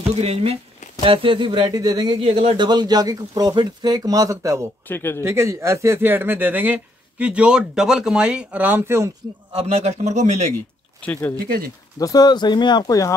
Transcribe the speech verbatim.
की रेंज में ऐसी ऐसी वैरायटी दे देंगे कि अगला डबल जाके प्रॉफिट से कमा सकता है वो। ठीक है जी, ठीक है जी। ऐसी ऐसी आइटमें दे देंगे कि जो डबल कमाई आराम से अपना कस्टमर को मिलेगी। ठीक है जी, ठीक है जी। दोस्तों सही में आपको यहाँ